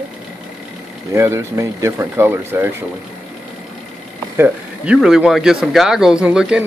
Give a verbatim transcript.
Yeah, there's many different colors actually. You really want to get some goggles and look in